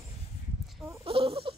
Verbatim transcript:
(no speech)